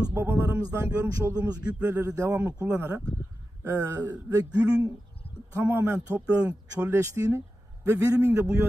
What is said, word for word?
Babalarımızdan görmüş olduğumuz gübreleri devamlı kullanarak e, ve gülün tamamen toprağın çölleştiğini ve verimin de bu yönde